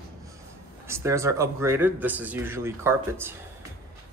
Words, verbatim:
Stairs are upgraded. This is usually carpet.